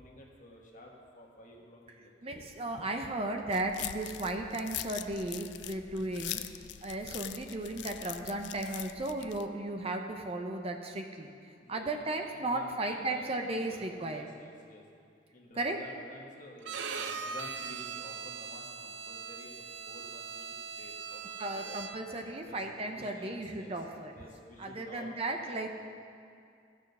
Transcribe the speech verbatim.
Morning at uh, sharp for five o'clock in the Means uh, I heard that this five times a day we're doing is only during that Ramzan time also you you have to follow that strictly. Other times not five times a day is required. yes, yes. In Correct? Ramadan times, uh, in uh, Ramadan we used to offer namaz compulsory in the whole month. We should pray offer Uh, namaz. compulsory five times a day you should Yes, offer. yes, we should Other than offer. that, like